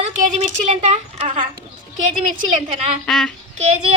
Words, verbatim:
KG మిర్చీలు ఎంత KG మిర్చీలు ఎంతనా కేజీ